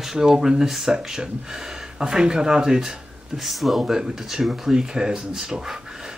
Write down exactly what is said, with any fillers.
Actually, over in this section, I think I'd added this little bit with the two appliques and stuff.